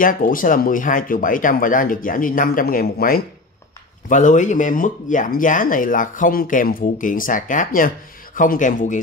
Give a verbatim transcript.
giá cũ sẽ là mười hai triệu bảy trăm và đang được giảm đi năm trăm ngàn một máy. Và lưu ý dùm em mức giảm giá này là không kèm phụ kiện sạc cáp nha, không kèm phụ kiện